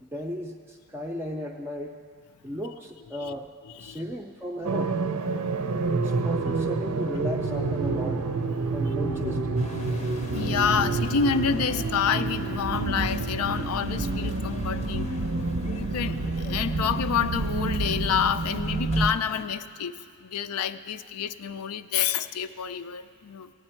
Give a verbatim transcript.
Delhi's skyline at night looks uh, serene from above. It's perfect setting to relax after a long and adventurous day. Yeah, sitting under the sky with warm lights around always feels comforting. We can and talk about the whole day, laugh, and maybe plan our next trips. Days like this creates memories that stay forever. You know.